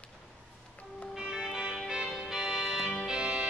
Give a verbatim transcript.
(no speech)